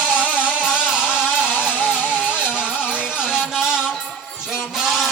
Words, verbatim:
(no speech)